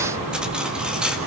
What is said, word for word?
(no speech)